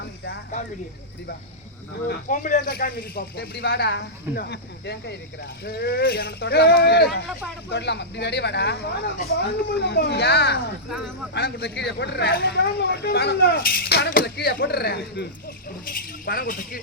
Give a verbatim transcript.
comedy இப்படி வா பொம்பளை அந்த காமெடி பாப்போம் இப்படி வாடா ஏன் கை வைக்கறா ஏய் என்ன தொடலாம் தொடலாம் இப்படி ரெடி வாடா யா பணம் கொடுத்த கீழே போட்டுறேன் பணம் பணம் கொடுத்த கீழே போட்டுறேன் பணம் கொடுத்த